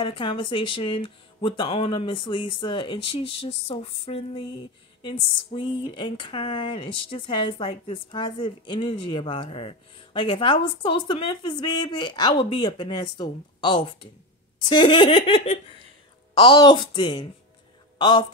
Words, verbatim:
had a conversation with the owner, Miss Lisa, and she's just so friendly and sweet and kind, and she just has like this positive energy about her. Like if I was close to Memphis, baby, I would be up in that store often. often. Often.